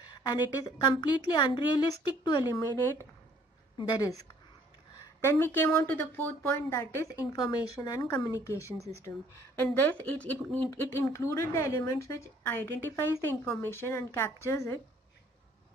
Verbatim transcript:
and it is completely unrealistic to eliminate the risk. Then we came on to the fourth point, that is information and communication system. In this, it, it, it included the elements which identifies the information and captures it,